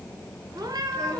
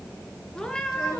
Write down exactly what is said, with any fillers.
(no speech)